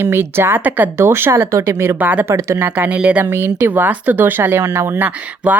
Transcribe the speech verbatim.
మీ జాతక దోషాలతోటి మీరు బాధపడుతున్నా కానీ, లేదా మీ ఇంటి వాస్తు దోషాలు ఏమన్నా ఉన్నా,